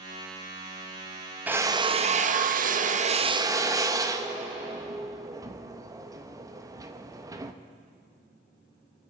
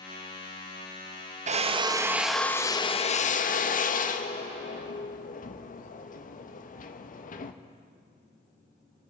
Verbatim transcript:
(no speech)